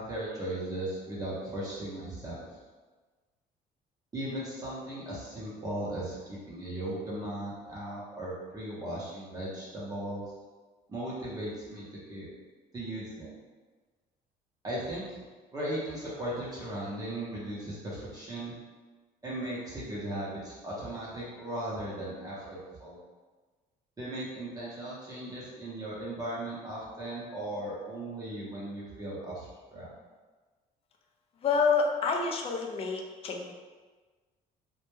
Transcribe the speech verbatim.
their choices without forcing myself. Even something as simple as keeping a yoga mat out or pre-washing vegetables motivates me to keep to use them. I think creating supportive surrounding reduces the friction and makes a good habits automatic rather than effortful. Do you make intentional changes in your environment often or only when you feel off track? Well, I usually make changes